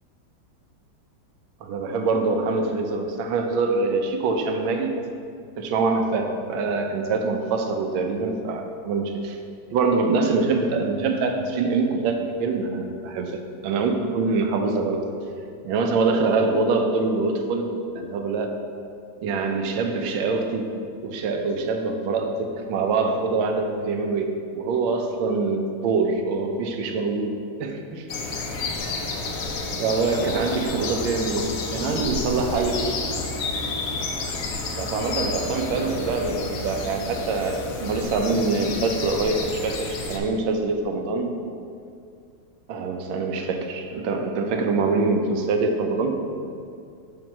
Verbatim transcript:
انا بحب برضه محمد فريزر، بس محمد فريزر شيكو وهشام ماجد ما كانش معاهم احمد فهمي، فكان ساعتهم انفصلوا تقريبا، فعملوا مشاكل. برضه من الناس اللي شافت المشاهد بتاعت نسرين أمين كلها في الفيلم بحبها، أنا ممكن أكون حافظها برضه. يعني مثلا هو دخل على الأوضة بتقول له ادخل، قال له لا، يعني شاب في شقاوتي وشاب وشاب في مراتك مع بعض في أوضة واحدة بيعملوا إيه؟ وهو أصلا طور، هو مفيش مش موجود. فأقول لك كان عندي في الأوضة بيعمل إيه؟ كان عندي يصلح حاجة. طب عامة الأفلام بتاعت بتاعت- بتاعت- يعني حتى هما لسه عاملين مسلسل قريب، مش فاكر كان عاملين مسلسل إيه في رمضان. آه بس أنا مش فاكر، أنت أنت فاكر هما عاملين مسلسلات إيه في رمضان؟